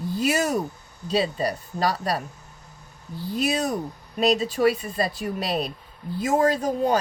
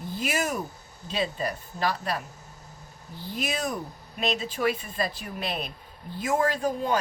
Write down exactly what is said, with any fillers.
You did this, not them. You made the choices that you made. You're the one